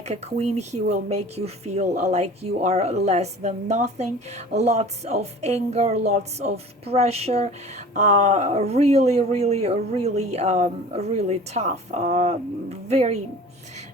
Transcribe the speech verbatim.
a queen, he will make you feel like you are less than nothing. Lots of anger, lots of pressure, uh, really, really, really, um, really tough, uh, very,